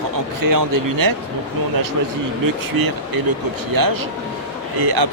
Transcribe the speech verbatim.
en créant des lunettes. Donc nous, on a choisi le cuir et le coquillage. Et après,